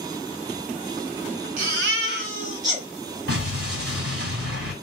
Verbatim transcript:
(no speech)